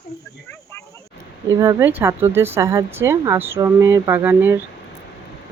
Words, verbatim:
এভাবে ছাত্রদের সাহায্যে আশ্রমের বাগানের